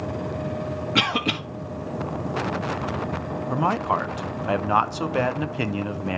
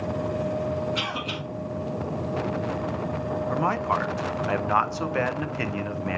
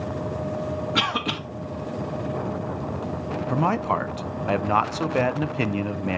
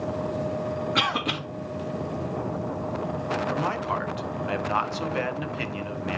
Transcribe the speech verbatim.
For my part, I have not so bad an opinion of man.